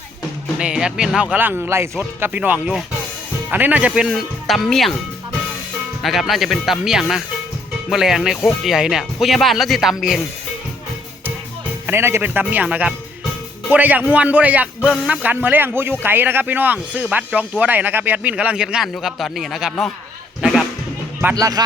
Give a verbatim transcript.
นี่แอดมินเฮากำลังไล่สดกับพี่น้องอยู่อันนี้น่าจะเป็นตำเมี่ยงนะครับน่าจะเป็นตำเมี่ยงนะเมื่อแรงในโคกใหญ่เนี่ยผู้ใหญ่บ้านแล้วที่ตำเองอันนี้น่าจะเป็นตำเมี่ยงนะครับผู้ใดอยากมวนผู้ใดอยากเบิ่งน้ำกันเมื่อแรงผู้อยู่ไกลนะครับพี่น้องซื้อบัตรจองตั๋วได้นะครับแอดมินกำลังเฮ็ดงานอยู่ครับตอนนี้นะครับเนาะนะครับบัตรราคา